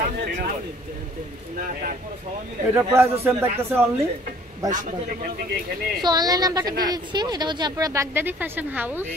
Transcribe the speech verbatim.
এটা price same থাকতেছে only বাইশ টাকা। সো অনলাইন নাম্বারটা দিয়ে দিচ্ছি, এটা হচ্ছে আপনারা বাগদাদি ফ্যাশন হাউস।